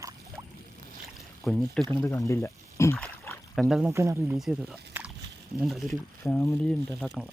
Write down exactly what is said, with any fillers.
കുഞ്ഞിട്ടിരിക്കണത് കണ്ടില്ല. രണ്ടെണ്ണത്തിന് റിലീസ് ചെയ്തതാണ്. എന്തായാലും ഒരു ഫാമിലി ഉണ്ടാക്കാനുള്ള